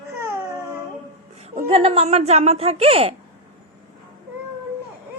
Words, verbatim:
ওখানে মামার জামা থাকে?